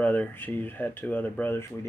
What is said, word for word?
brother. She had two other brothers. We